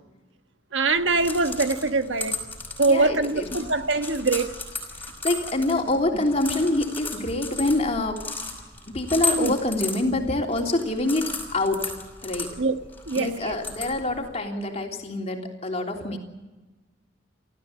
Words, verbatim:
and I was benefited by it. So Yeah, it, it overconsumption sometimes is great. like uh, no, overconsumption i- is great when uh, people are over consuming, but they're also giving it out, right? Yes, Like yes, yes. uh, there are a lot of time that I've seen that a lot of